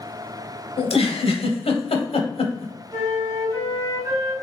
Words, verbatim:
(no speech)